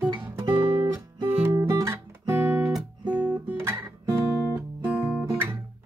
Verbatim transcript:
(no speech)